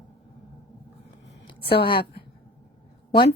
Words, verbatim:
So I have one